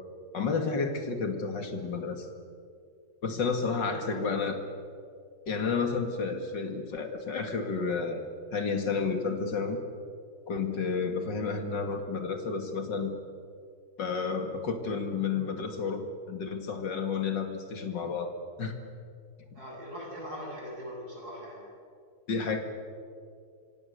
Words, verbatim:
عامة في حاجات كتير كانت بتوحشني في المدرسة. بس أنا الصراحة عكسك بقى. أنا يعني أنا مثلا في في في, في آخر آه، تانية ثانوي وثالثة ثانوي كنت آه، بفهم أهلي إن أنا بروح المدرسة، بس مثلا ب- كنت من من المدرسة وأروح عند بيت صاحبي أنا هو نلعب بلاي ستيشن مع بعض. آه، الواحد ياما عمل الحاجات دي برضو بصراحة يعني. دي حاجة